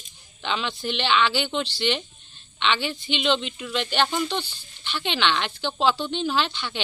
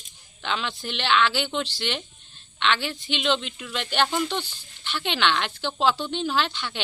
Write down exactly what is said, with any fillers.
তো আমার ছেলে আগে করছে, আগে ছিল বিট্টুর বাড়িতে, এখন তো থাকে না, আজকে কতদিন হয় থাকে